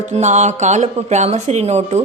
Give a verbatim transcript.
నా కాలపు ప్రామసరి నోటు